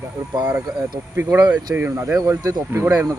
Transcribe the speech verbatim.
ഒരു പാറ തൊപ്പി കൂടെ ചെയ്യുന്നുണ്ട്, അതേപോലത്തെ തൊപ്പി കൂടെ ആയിരുന്നു